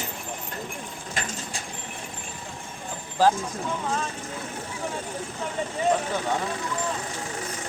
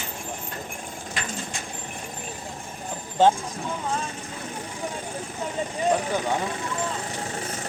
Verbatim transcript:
పడుతుందా